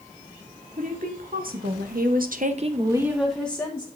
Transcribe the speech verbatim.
Would it be possible that he was taking leave of his senses?